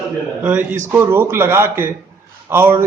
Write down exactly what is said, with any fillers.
इसको रोक लगा के और